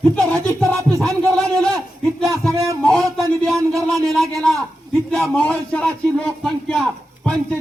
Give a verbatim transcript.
तिथं register office अनगरला नेलं, इथल्या सगळ्या मोहोळचा निधी अनगरला नेला गेला. इथल्या मोहोळ शहराची लोकसंख्या पंच